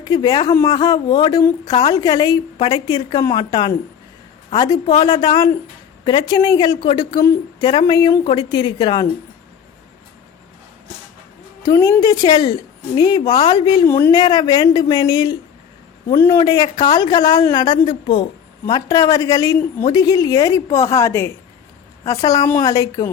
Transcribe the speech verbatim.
வேகமாக ஓடும் கால்களை படைத்திருக்க மாட்டான். அதுபோலதான் பிரச்சனைகள் கொடுக்கும் திறமையும் கொடுத்திருக்கிறான். துணிந்து செல். நீ வாழ்வில் முன்னேற வேண்டுமெனில் உன்னுடைய கால்களால் நடந்து போ. மற்றவர்களின் முதுகில் ஏறி போகாதே. அஸ்ஸலாமு அலைக்கும்.